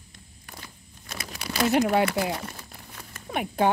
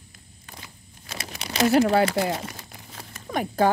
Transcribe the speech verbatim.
I was gonna ride back. Oh my God.